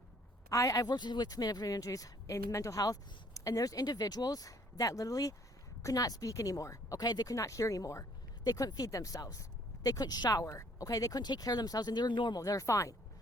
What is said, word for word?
I, I've worked with traumatic brain injuries in mental health, and there's individuals that literally could not speak anymore, okay? They could not hear anymore. They couldn't feed themselves. They couldn't shower, okay? They couldn't take care of themselves, and they were normal. They were fine.